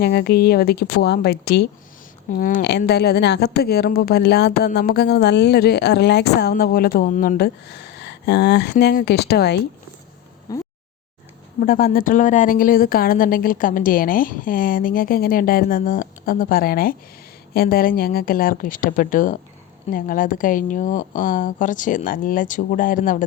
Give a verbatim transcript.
ഞങ്ങൾക്ക് ഈ അവധിക്ക് പോകാൻ പറ്റി. എന്തായാലും അതിനകത്ത് കയറുമ്പോൾ വല്ലാത്ത നമുക്കങ്ങ് നല്ലൊരു റിലാക്സ് ആവുന്ന പോലെ തോന്നുന്നുണ്ട്. ഞങ്ങൾക്ക് ഇഷ്ടമായി. ഇവിടെ വന്നിട്ടുള്ളവരാരെങ്കിലും ഇത് കാണുന്നുണ്ടെങ്കിൽ കമൻറ്റ് ചെയ്യണേ. നിങ്ങൾക്ക് എങ്ങനെ ഉണ്ടായിരുന്നെന്ന് ഒന്ന് പറയണേ. എന്തായാലും ഞങ്ങൾക്ക് എല്ലാവർക്കും ഇഷ്ടപ്പെട്ടു. ഞങ്ങളത് കഴിഞ്ഞു. കുറച്ച് നല്ല ചൂടായിരുന്നു അവിടെ.